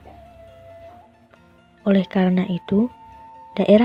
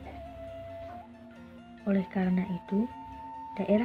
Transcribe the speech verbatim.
Oleh karena itu, daerah